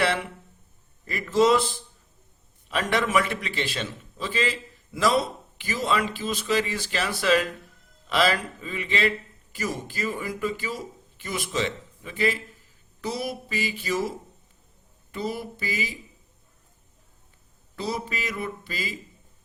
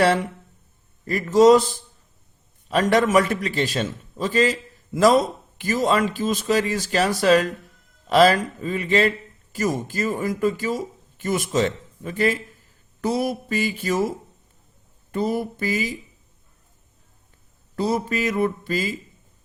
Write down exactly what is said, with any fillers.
it goes under multiplication. Okay, now q and q square is cancelled and we will get q, q into q, q square. Okay, two p q, two p, two p root p